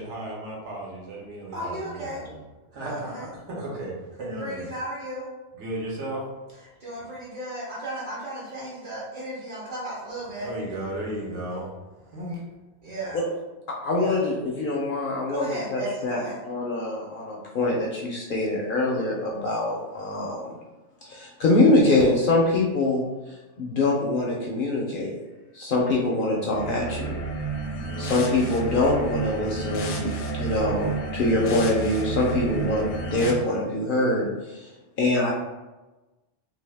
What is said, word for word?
Hi, my apologies. I didn't mean to. Oh, you okay? Okay. Greetings, how are you? Good, yourself? Doing pretty good. I'm trying to, I'm trying to change the energy on Clubhouse a little bit. There you go, there you go. Yeah. Well, I wanted to, if you don't mind, I wanted to touch that on a, on a point that you stated earlier about um, communicating. Some people don't want to communicate. Some people want to talk at you. Some people don't want to listen, you know, to your point of view. Some people want their point of view heard. And I